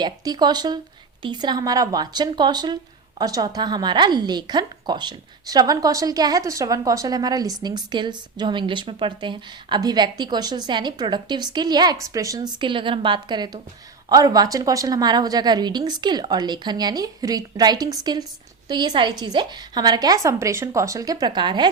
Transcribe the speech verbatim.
व्यक्ति कौशल, तीसरा हमारा वाचन कौशल और चौथा हमारा लेखन कौशल। श्रवण कौशल क्या है? तो श्रवण कौशल है हमारा लिसनिंग स्किल्स, जो हम इंग्लिश में पढ़ते हैं। अभिव्यक्ति कौशल से यानी प्रोडक्टिव स्किल या एक्सप्रेशन स्किल अगर हम बात करें तो। और वाचन कौशल हमारा हो जाएगा रीडिंग स्किल और लेखन यानी राइटिंग स्किल्स। तो ये सारी चीजें हमारा क्या है, संप्रेषण कौशल के प्रकार है